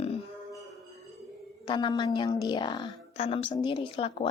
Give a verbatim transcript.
tanaman yang dia tanam sendiri, kelakuan